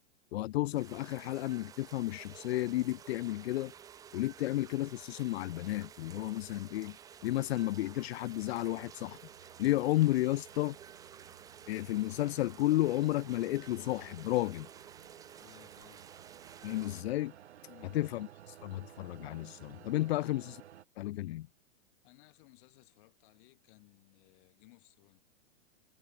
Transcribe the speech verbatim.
وهتوصل في اخر حلقه انك تفهم الشخصيه دي ليه بتعمل كده، وليه بتعمل كده خصوصا مع البنات، اللي هو مثلا ايه، ليه مثلا ما بيقتلش حد زعل واحد صاحبه. ليه عمر يا اسطى إيه في المسلسل كله عمرك ما لقيت له صاحب راجل؟ فاهم ازاي؟ هتفهم اصلا لما تتفرج عليه الصراحه. طب انت اخر مسلسل اتفرجت عليه كان ايه؟ انا اخر مسلسل اتفرجت عليه كان جيم اوف ثرونز.